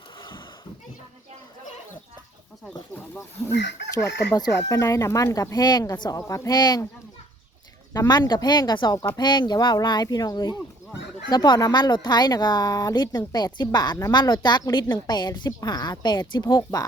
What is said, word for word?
สวดกับบสวดปานใดน้ำมันกับแพงกับสอบกับแพงน้ำมันกับแพงกับสอบกับแพงอย่าว่าเอาลายพี่น้องเอ้ยเฉพาะน้ำมันรถไถน่ะก็ลิตรหนึ่งแปดสิบบาทน้ำมันรถจักรลิตรหนึ่งแปดสิบห้าแปดสิบหกบ